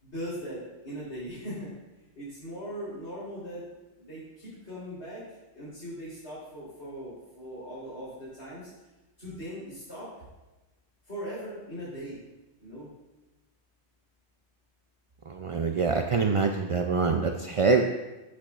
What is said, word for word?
does that in a day. It's more normal that they keep coming back until they stop for, for, for all of the times, to then stop forever in a day, you know? Oh my god, yeah, I can imagine that, man. That's heavy.